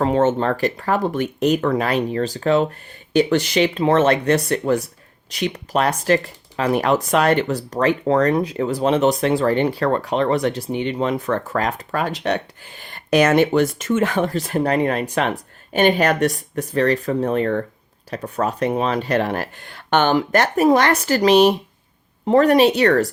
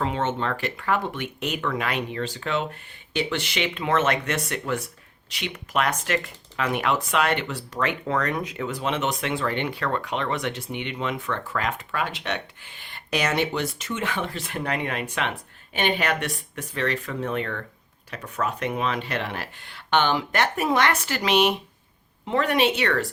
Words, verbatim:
from World Market probably eight or nine years ago. It was shaped more like this. It was cheap plastic on the outside. It was bright orange. It was one of those things where I didn't care what color it was. I just needed one for a craft project. And it was two dollars and ninety-nine cents. And it had this, this very familiar type of frothing wand head on it. Um, that thing lasted me more than eight years.